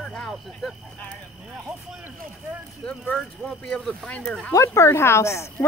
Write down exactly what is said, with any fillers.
Now, since the, yeah, hopefully there's no birds. Them birds won't be able to find their house. What birdhouse?